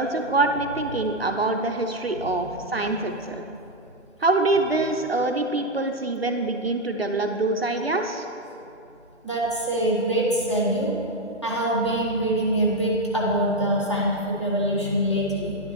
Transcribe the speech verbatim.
also got me thinking about the history of science itself. How did these early peoples even begin to develop those ideas? That's a great segue. I have been reading a bit about the scientific revolution lately,